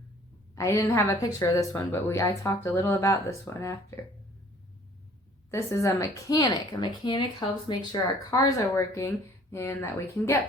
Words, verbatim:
I didn't have a picture of this one, but we I talked a little about this one after. This is a mechanic. A mechanic helps make sure our cars are working and that we can get